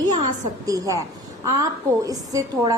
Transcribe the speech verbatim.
आ सकती है। आपको इससे थोड़ा